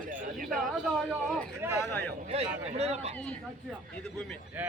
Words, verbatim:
இந்த ஆகாயம் இது பூமி.